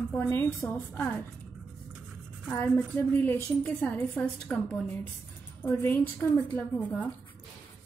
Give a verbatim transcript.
Components of are. Are मतलब relation के सारे फर्स्ट कंपोनेंट्स, और रेंज का मतलब होगा